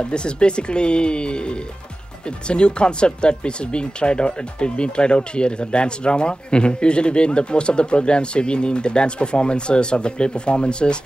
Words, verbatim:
This is basically, it's a new concept that which is being tried out. Being tried out here is a dance drama. Mm-hmm. Usually, when the most of the programs have been in the dance performances or the play performances,